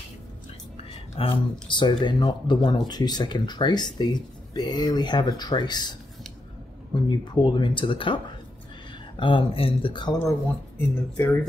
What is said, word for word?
Um, so they're not the one or two second trace. These barely have a trace when you pour them into the cup. Um, and the color I want in the very